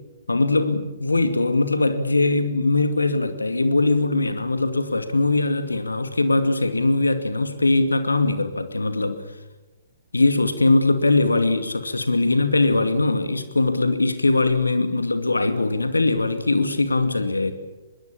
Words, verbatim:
हाँ, मतलब वही तो मतलब ये मेरे को ऐसा लगता है कि बॉलीवुड में है ना, मतलब जो फर्स्ट मूवी आ जाती है ना, उसके बाद जो सेकंड मूवी आती है ना, उस पे इतना काम नहीं कर पाते। मतलब ये सोचते हैं मतलब पहले वाली सक्सेस मिलेगी ना, पहले वाली ना इसको, मतलब इसके वाली में मतलब जो हाइप होगी ना पहले वाली की, उससे काम चल जाएगा।